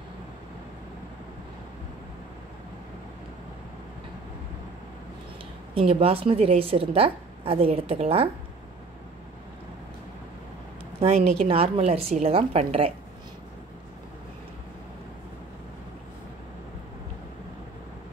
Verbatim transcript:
நீங்கள் பாஸ்மதி ரைஸ் இருந்தால் அதை எடுத்துக்கலாம். நான் இன்றைக்கி நார்மல் அரிசியில் தான் பண்ணுறேன்.